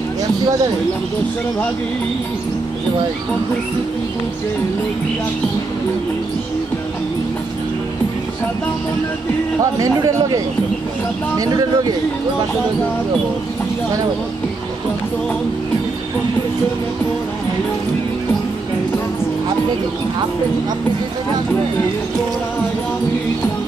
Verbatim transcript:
हाँ main road लोगे main road लोगे आपने आपने आपने